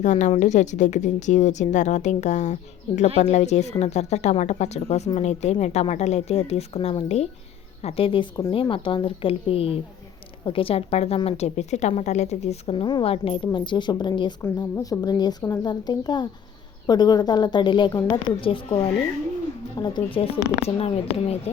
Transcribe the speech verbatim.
ఉన్నామండి. చర్చి దగ్గర నుంచి వచ్చిన తర్వాత ఇంకా ఇంట్లో పనులు అవి చేసుకున్న తర్వాత టమాటా పచ్చడి కోసం అని అయితే మేము టమాటాలు అయితే తీసుకున్నామండి. అదే తీసుకుంది మొత్తం అందరికి కలిపి ఒకే చాటు పెడదామని చెప్పేసి టమాటాలు అయితే తీసుకున్నాము. వాటిని అయితే మంచిగా శుభ్రం చేసుకున్నాము. శుభ్రం చేసుకున్న తర్వాత ఇంకా పొడి కొడత అలా తడి లేకుండా తుడి చేసుకోవాలి. అలా తుడి చేసి కూర్చున్నాము ఇద్దరం అయితే.